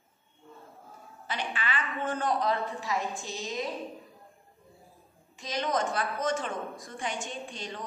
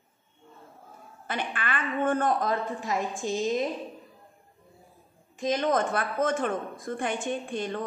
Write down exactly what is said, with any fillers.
અને આ ગુણનો અર્થ થાય છે થેલો અથવા કોથળો. શું થાય છે? થેલો